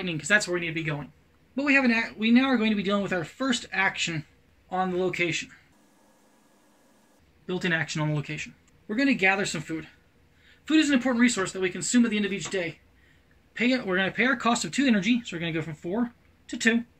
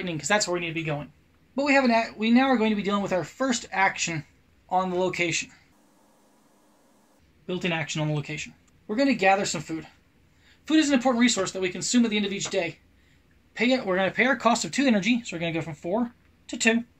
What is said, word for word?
because that's where we need to be going. But we have an we now are going to be dealing with our first action on the location. Built-in action on the location. We're going to gather some food. Food is an important resource that we consume at the end of each day. Pay, we're going to pay our cost of two energy, so we're going to go from four to two.